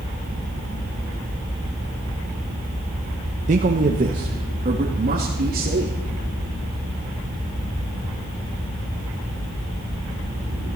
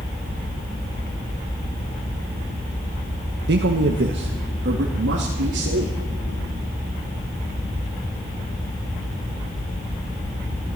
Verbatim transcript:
Think only of this. Herbert must be saved.